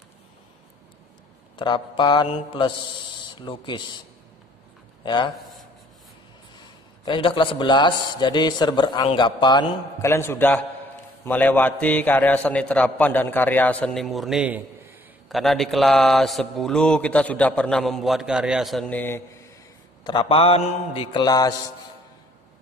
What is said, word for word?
Terapan plus lukis. Ya. Kalian sudah kelas sebelas, jadi serba anggapan. Kalian sudah melewati karya seni terapan dan karya seni murni. Karena di kelas sepuluh kita sudah pernah membuat karya seni terapan, di kelas